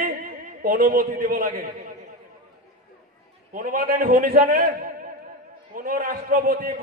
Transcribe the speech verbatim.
অনুমতি দিব লাগে। কোনোবা দিন শুনিছানে কোনো ৰাষ্ট্ৰপতি